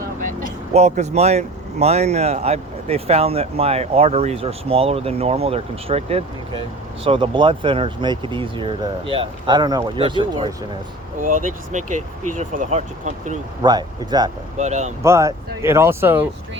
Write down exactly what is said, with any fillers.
Love it. Well, because mine, mine, uh, I they found that my arteries are smaller than normal. They're constricted. Okay. So the blood thinners make it easier to. Yeah. I don't know what your situation is. Well, they just make it easier for the heart to pump through. Right. Exactly. But um. But so it also